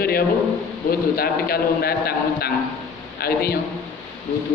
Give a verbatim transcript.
dia bu butuh, tapi kalau nggak datang utang artinya butuh